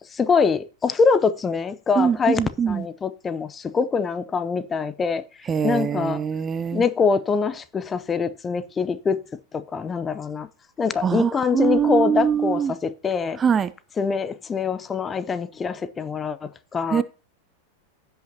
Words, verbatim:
すごいお風呂と爪が飼い主さんにとってもすごく難関みたいで、うんうんうん、なんか猫をおとなしくさせる爪切りグッズとか、なんだろうな、なんかいい感じにこう抱っこをさせて、はい、爪、爪をその間に切らせてもらうとか、